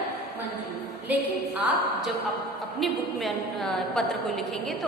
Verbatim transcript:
मंजू। लेकिन आप जब आप अपनी बुक में पत्र को लिखेंगे तो